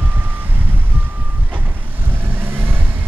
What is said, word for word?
(no speech)